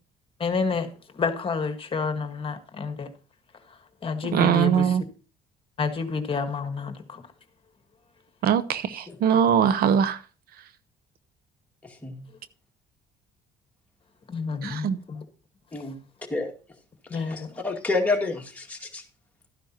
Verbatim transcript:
Menene background children na and the ya G B D my G B D amount now to come. Okay, no wahala. Okay. Okay,